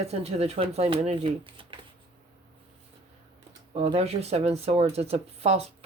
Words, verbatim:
That's into the twin flame energy. Well, there's your Seven Swords. It's a false